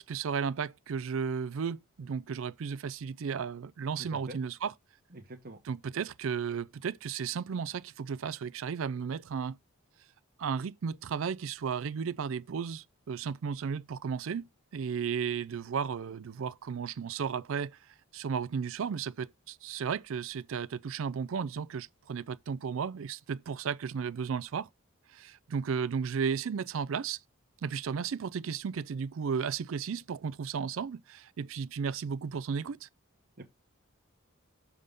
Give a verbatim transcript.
que serait l'impact que je veux, donc que j'aurais plus de facilité à lancer Tout ma à routine fait. le soir. Exactement. Donc peut-être que peut-être que c'est simplement ça qu'il faut que je fasse, ouais, que j'arrive à me mettre un un rythme de travail qui soit régulé par des pauses, heu, simplement de cinq minutes pour commencer et de voir, heu, de voir comment je m'en sors après sur ma routine du soir. Mais ça peut être c'est vrai que c'est tu as tu as touché un bon point en disant que je prenais pas de temps pour moi et que c'est peut-être pour ça que j'en avais besoin le soir. Donc heu, donc je vais essayer de mettre ça en place et puis je te remercie pour tes questions qui étaient du coup, heu, assez précises pour qu'on trouve ça ensemble et puis puis merci beaucoup pour ton écoute. Yep.